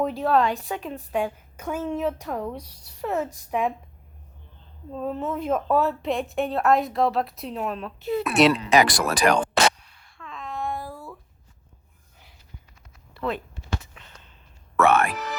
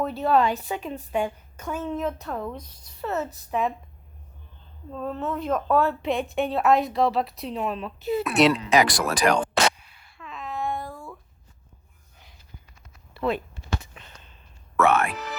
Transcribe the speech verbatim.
avoid your eyes. Second step, clean your toes. Third step, remove your armpits and your eyes go back to normal. In excellent health. How? Wait. Right.